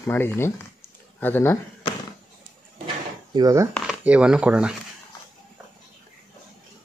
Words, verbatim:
ಮಾಡಿದ್ದೀನಿ. ಅದನ್ನು ಇವಾಗ ಎ ಒನ್ ಕೊಡೋಣ.